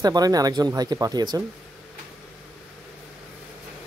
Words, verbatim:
Separately আরেকজন ভাইকে পাঠিয়েছেন।